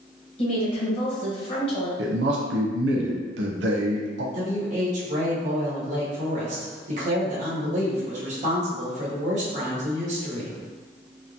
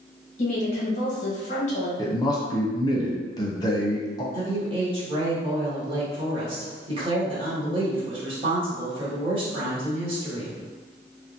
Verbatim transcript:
He made a convulsive frontal and It must be admitted that they are. W H Ray Boyle of Lake Forest declared that unbelief was responsible for the worst crimes in history.